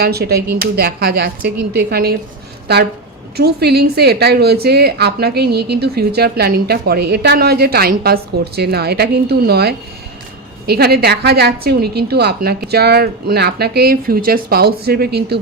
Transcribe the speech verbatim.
সেটাই কিন্তু দেখা যাচ্ছে। কিন্তু এখানে তার ট্রু ফিলিংসে এটাই রয়েছে, আপনাকে নিয়ে কিন্তু ফিউচার প্ল্যানিংটা করে। এটা নয় যে টাইম পাস করছে, না এটা কিন্তু নয়। এখানে দেখা যাচ্ছে উনি কিন্তু আপনাকে মানে আপনাকে ফিউচার স্পাউস হিসেবে কিন্তু